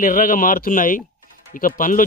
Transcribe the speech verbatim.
ఎర్రగా మారుతున్నాయి. ఇక పండ్లు